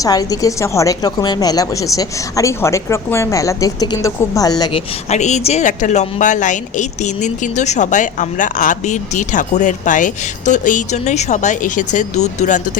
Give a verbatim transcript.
চারিদিকে হরেক রকমের মেলা বসেছে আর এই হরেক রকমের মেলা দেখতে কিন্তু খুব ভালো লাগে। আর এই যে একটা লম্বা লাইন, এই তিন দিন কিন্তু সবাই আমরা আবির দিই ঠাকুরের পায়ে, তো এই জন্যই সবাই এসেছে দূর দূরান্ত থেকে